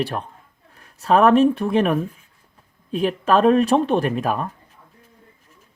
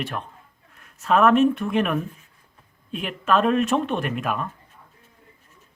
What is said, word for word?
되죠. 사람인 두 개는 이게 따를 정도 됩니다.